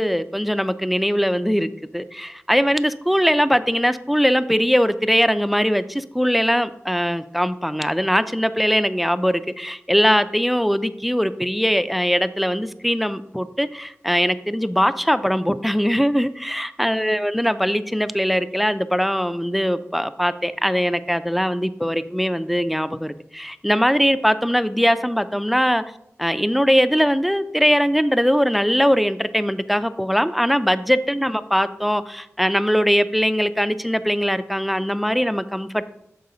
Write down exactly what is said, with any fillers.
கொஞ்சம் நமக்கு நினைவுல வந்து இருக்குது. அதே மாரி இந்த ஸ்கூல்லலாம் பார்த்தீங்கன்னா, ஸ்கூல்லலாம் பெரிய ஒரு திரையரங்கு மாரி வச்சு ஸ்கூல்லலாம் அ காமிப்பாங்க. அது நான் சின்ன பிள்ளையில எனக்கு ஞாபகம் இருக்கு. எல்லாத்தையும் ஒதுக்கி ஒரு பெரிய அ இடத்துல வந்து ஸ்க்ரீன போட்டு அ எனக்கு தெரிஞ்சு பாட்ஷா படம் போட்டாங்க. அது வந்து நான் பள்ளி சின்ன பிள்ளையில இருக்கையில அந்த படம் வந்து பா பார்த்தேன். அது எனக்கு அதெல்லாம் வந்து இப்போ வரைக்குமே வந்து ஞாபகம் இருக்கு. இந்த மாதிரி பார்த்தோம்னா, வித்தியாசம் பார்த்தோம்னா, அ என்னுடைய இதுல வந்து திரையரங்குன்றது ஒரு நல்ல ஒரு என்டர்டெயின்மென்ட்டுக்காக போகலாம். ஆனா பட்ஜெட்டுன்னு நம்ம பார்த்தோம், அ நம்மளுடைய பிள்ளைங்களுக்காண்டி சின்ன பிள்ளைங்களா இருக்காங்க, அந்த மாரி நம்ம கம்ஃபர்ட்